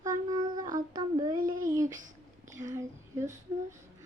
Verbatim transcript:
Parmağınızı alttan böyle yük geriyorsunuz.